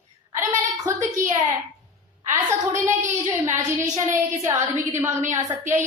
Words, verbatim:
अरे मैंने खुद किया है, ऐसा थोड़ी ना कि जो इमेजिनेशन है किसी आदमी के दिमाग में आ सकती है।